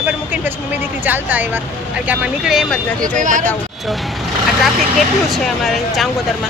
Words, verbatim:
આગળ મૂકીને પછી મમ્મી દીકરી ચાલતા આવ્યા કારણ કે આમાં નીકળે એમ જ નથી. જો બતાવું જો આ ટ્રાફિક કેટલું છે અમારે ચાંગોદરમાં.